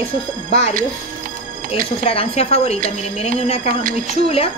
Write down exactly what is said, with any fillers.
esos varios, eh, su fragancia favorita. Miren, miren, en una caja muy chula.